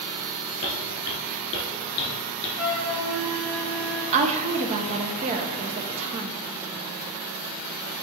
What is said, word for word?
I heard about that affair.